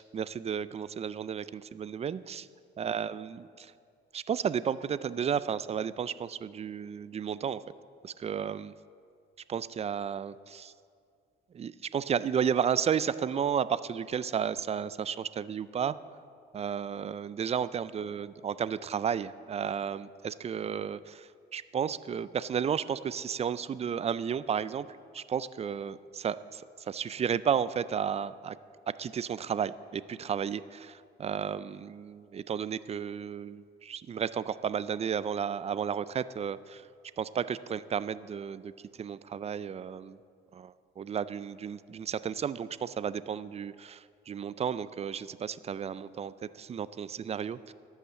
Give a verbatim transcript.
Merci de commencer la journée avec une si bonne nouvelle. Hem, je pense que ça dépend peut-être déjà, enfin, ça va dépendre, je pense, du du montant, en fait. Parce que, hem, je pense qu'il y a i je pense qu'il y a il doit y avoir un seuil certainement à partir duquel ça ça ça change ta vie ou pas. Heu, déjà en termes de en termes de travail, hem, est-ce que je pense que personnellement, je pense que si c'est en dessous de un million par exemple, je pense que ça ça ça suffirait pas en fait à à à quitter son travail et puis travailler. Hem, étant donné que j il me reste encore pas mal d'années avant la avant la retraite, heu, je pense pas que je pourrais me permettre de de quitter mon travail, hem, heu, au-delà d'une d'une d'une certaine somme. Donc je pense que ça va dépendre du du montant. Donc, heu, je ne sais pas si tu avais un montant en tête dans ton scénario?